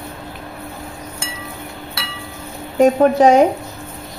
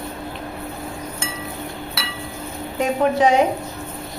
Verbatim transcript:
এই পর্যায়ে